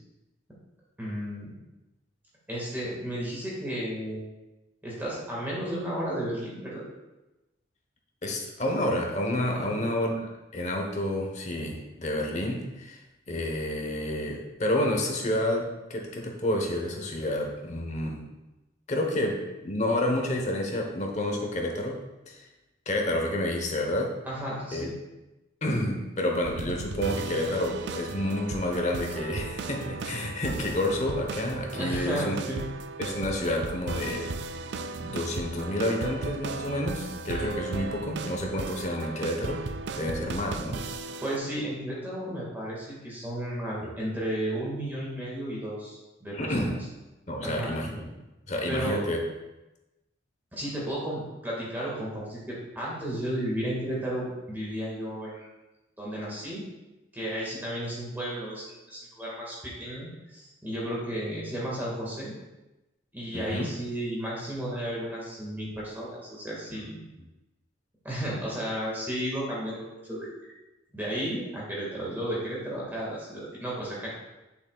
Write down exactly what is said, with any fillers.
Mm, este, me dijiste que estás a menos de una hora de Berlín, ¿verdad? Es a una hora, a una, a una hora en auto, sí, de Berlín. Eh, pero bueno, esta ciudad, ¿qué, qué te puedo decir de esta ciudad? Mm, creo que no habrá mucha diferencia. No conozco Querétaro. Querétaro fue que me dijiste, ¿verdad? Ajá, Eh, sí. pero bueno, yo supongo que Querétaro es mucho más grande que, que Corzo acá. Aquí es un- Sí. es una ciudad como de doscientos mil habitantes más o menos, que yo creo que es muy poco. No sé cuántos sean en Querétaro, deben ser más, ¿no? Pues sí, en Querétaro me parece que son al- entre un millón y medio y dos de personas. No, o sea, Ajá. imagínate, o sea, Pero imagínate. sí, te puedo com- platicar o compartir que antes yo de vivir en Querétaro, vivía yo en donde nací, que ahí sí también es un pueblo, es un, es un lugar más pequeño, y yo creo que se llama San José, y ahí Ujú. sí máximo debe haber unas cien mil personas, o sea, sí, o sea, sí he ido cambiando mucho de que de ahí a Querétaro, y luego de Querétaro acá a la ciudad, y no, pues acá.